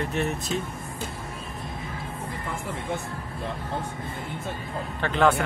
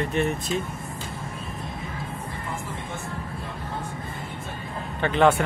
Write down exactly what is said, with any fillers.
দিয়ে দিচ্ছি একটা গ্লাসের